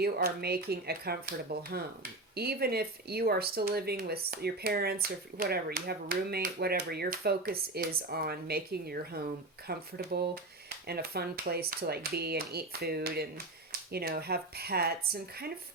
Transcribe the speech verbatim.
you are making a comfortable home. Even if you are still living with your parents or whatever, you have a roommate, whatever, your focus is on making your home comfortable and a fun place to like be and eat food and, you know, have pets and kind of